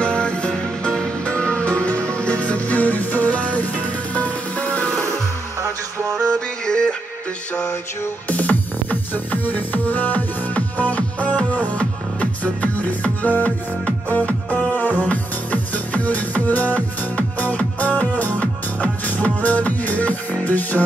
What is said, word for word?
It's a beautiful life. I just wanna be here beside you. It's a beautiful life. Oh, oh. It's a beautiful life. Oh, oh. It's a beautiful life. Oh, oh. I just wanna be here beside you.